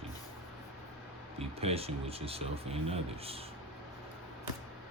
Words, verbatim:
Be patient with yourself and others.